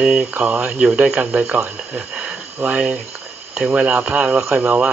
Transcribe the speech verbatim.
ขออยู่ด้วยกันไปก่อนไว้ถึงเวลาพากแล้วค่อยมาว่า